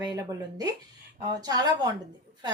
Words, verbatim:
Available ఉంది. చాలా బాగుంటుంది.